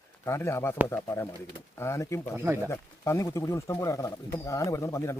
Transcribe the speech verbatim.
കാട്ടിലെ ആവാസ പറയാൻ മാറിയിരിക്കുന്നു. ആനയ്ക്കും പന്നി കുത്തിക്കുടികൾ ഇഷ്ടംപോലെ ഇറക്കണം. ഇപ്പം ആന വരുന്നത് പന്നി രണ്ട്